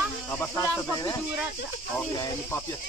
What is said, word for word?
Abbastanza bene? Ok, mi fa piacere.